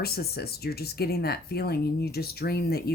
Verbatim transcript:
narcissist. You're just getting that feeling, and you just dream that you